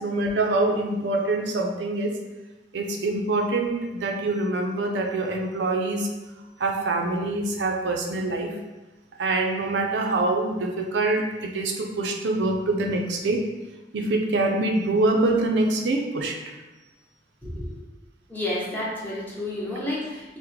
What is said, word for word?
No matter how important something is, it's important that you remember that your employees have families, have personal life, and no matter how difficult it is to push the work to the next day, if it can be doable the next day, push it. Yes, that's very true. You know, like